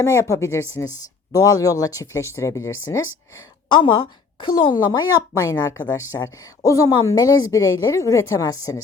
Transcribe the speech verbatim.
yapabilirsiniz. Doğal yolla çiftleştirebilirsiniz. Ama klonlama yapmayın arkadaşlar. O zaman melez bireyleri üretemezsiniz.